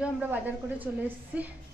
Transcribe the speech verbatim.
আমরা বাজার করে চলে এসেছি।